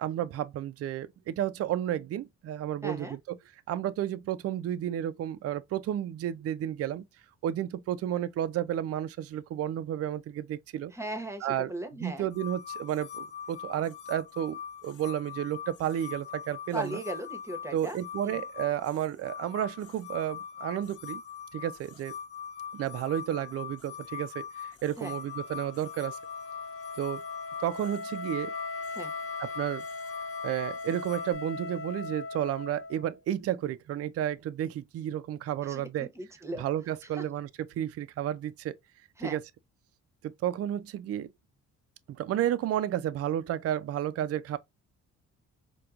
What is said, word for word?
আমরা ভাবলাম যে এটা হচ্ছে অন্য একদিন অ্যা আমার হ্যাঁ, হ্যাঁ। বন্ধুদের। তো আমরা তো ওই যে প্রথম দুই দিন এরকম আ প্রথম যে যেদিন গেলাম, ঐদিন তো প্রথম এ অনেক লজ্জা পেলাম। মানুষ আসলে খুব অন্যভাবে আমাদেরকে দেখছিল। হ্যাঁ, হ্যাঁ, সেটা আর বললেন। হ্যাঁ। দ্বিতীয় দিন হচ্ছে মানে প প্রথ আরেকটা তো বললামই যে লোকটা পালিয়ে গেল। তাকে আর পেলাম না। পালিয়ে গেল দ্বিতীয় টা তো এটা। এরপরে অ্যা আমার অ্যা আমরা আসলে খুব আ আনন্দ করি। ঠিক আছে? যে না ভালোই তো লাগলো অভিজ্ঞতা। ঠিক আছে? এরকম হ্যাঁ। অভিজ্ঞতা নেওয়া দরকার আছে। তো তখন হচ্ছে গিয়ে হ্যাঁ। আপনার অ্যা এরকম একটা বন্ধুকে বলি যে, "চল আমরা এবার এইটা করি।" কারণ এটা একটু দেখি কি রকম খাবার ওরা সেটা দেয়। কি ছিল? ভালো কাজ করলে মানুষকে ফ্রি, ফ্রি খাবার দিচ্ছে। ঠিক হ্যাঁ। আছে? তো তখন হচ্ছে গিয়ে মানে এরকম অনেক আছে ভালো টাকার ভালো কাজের খা